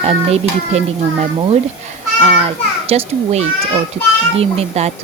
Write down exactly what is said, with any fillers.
and maybe depending on my mood, uh, just to wait or to give me that